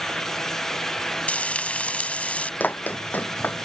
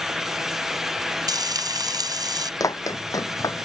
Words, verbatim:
(no speech)